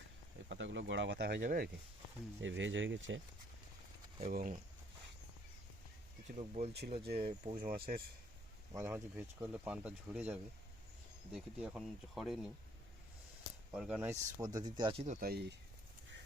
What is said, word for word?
এই পাতাগুলো গোড়া পাতা হয়ে যাবে আর কি। এই ভেজ হয়ে গেছে। এবং কিছু লোক বলছিল যে পৌষ মাসের মাঝামাঝি ভেজ করলে পানটা ঝরে যাবে, দেখেছি এখন ঝরেনি। অর্গানাইজ পদ্ধতিতে আছি তো, তাই